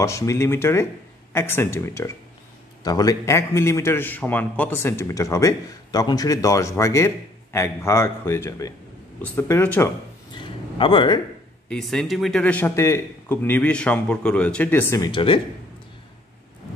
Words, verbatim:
দশ মিলিমিটারে এক সেন্টিমিটার, তাহলে এক মিলিমিটারের সমান কত সেন্টিমিটার হবে? তখন সেটি দশ ভাগের এক ভাগ হয়ে যাবে। বুঝতে পেরেছ? আবার এই সেন্টিমিটারের সাথে খুব নিবিড় সম্পর্ক রয়েছে ডেসিমিটারের।